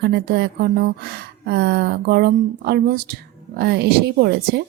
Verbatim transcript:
ওখানে তো এখনও গরম অলমোস্ট এসেই পড়েছে।